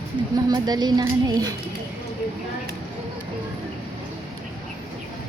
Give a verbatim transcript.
Mamadali na na eh.